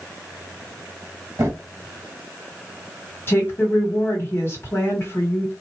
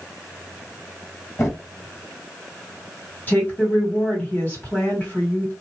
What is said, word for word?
Take the reward He has planned for you